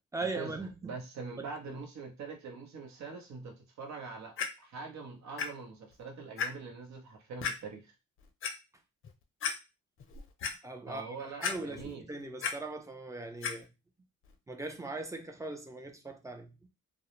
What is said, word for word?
ايوه بس انا بس من بعد الموسم الثالث للموسم السادس انت بتتفرج على حاجة من اعظم المسلسلات الاجنبية اللي نزلت حرفيا في التاريخ. الله. فهو لا احاول اشوف جميل. تاني بس انا ما اتف- يعني ما جاش معايا سكه خالص وما جيتش اتفرجت عليه.